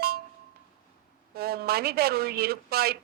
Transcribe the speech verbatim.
ஓ மனிதருள் இருப்பாய்